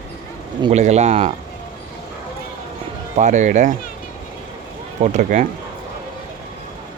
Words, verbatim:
உங்களுக்கெல்லாம் பார்வையிட போட்டிருக்கேன்.